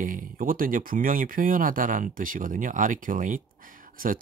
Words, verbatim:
예, 이것도 이제 분명히 표현하다라는 뜻이거든요. articulate. 그래서